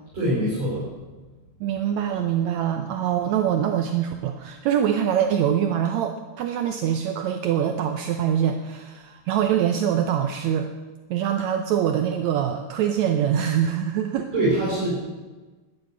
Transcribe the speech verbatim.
对，没错。明白了，明白了。哦，那我那我清楚了。就是我一开始还在犹豫嘛，然后他这上面写的是可以给我的导师发邮件，然后我就联系了我的导师，让他做我的那个推荐人。对，他是